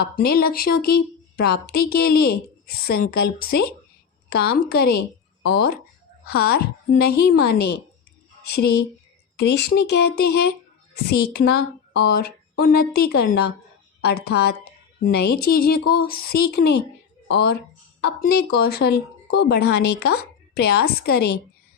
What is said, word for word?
अपने लक्ष्यों की प्राप्ति के लिए संकल्प से काम करें और हार नहीं माने। श्री कृष्ण कहते हैं, सीखना और उन्नति करना अर्थात नई चीज़ों को सीखने और अपने कौशल को बढ़ाने का प्रयास करें।